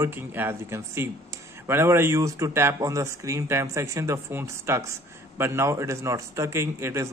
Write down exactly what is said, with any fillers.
working. As you can see, whenever I used to tap on the screen time section, the phone stucks, but now it is not stucking, it is